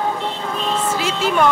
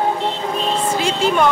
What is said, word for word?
স্মৃতিময়